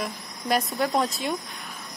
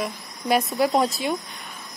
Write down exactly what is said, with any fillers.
मैं सुबह पहुंची हूँ